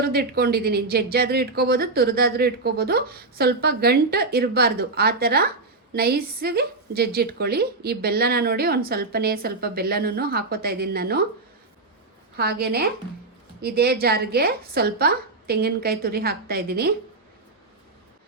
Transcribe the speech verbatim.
ತುರಿದು ಇಟ್ಕೊಂಡಿದ್ದೀನಿ. ಜಜ್ಜಾದರೂ ಇಟ್ಕೋಬೋದು, ತುರಿದಾದರೂ ಇಟ್ಕೋಬೋದು. ಸ್ವಲ್ಪ ಗಂಟು ಇರಬಾರ್ದು, ಆ ಥರ ನೈಸ್ಗೆ ಜಜ್ಜಿಟ್ಕೊಳ್ಳಿ. ಈ ಬೆಲ್ಲನ ನೋಡಿ ಒಂದು ಸ್ವಲ್ಪನೇ ಸ್ವಲ್ಪ ಬೆಲ್ಲನೂ ಹಾಕೋತಾ ಇದ್ದೀನಿ ನಾನು. ಹಾಗೆಯೇ ಇದೇ ಜಾರ್ಗೆ ಸ್ವಲ್ಪ ತೆಂಗಿನಕಾಯಿ ತುರಿ ಹಾಕ್ತಾ ಇದ್ದೀನಿ.